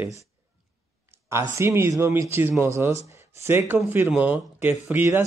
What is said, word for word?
Asimismo, mis chismosos, se confirmó que Frida